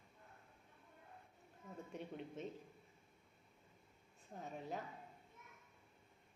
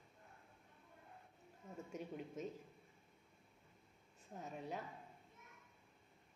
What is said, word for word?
ഒത്തിരി കൂടിപ്പോയി, സാരമില്ല.